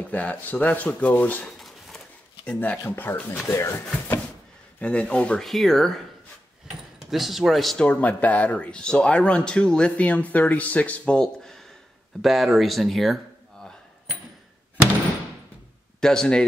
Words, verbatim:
like that. So that's what goes in that compartment there. And then over here, this is where I stored my batteries. So I run two lithium thirty-six volt batteries in here, uh, designated